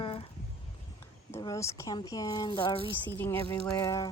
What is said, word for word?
The rose campion, the reseeding everywhere.